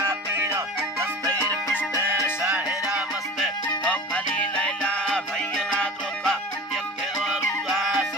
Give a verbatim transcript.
(no speech)